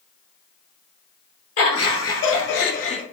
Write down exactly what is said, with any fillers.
(no speech)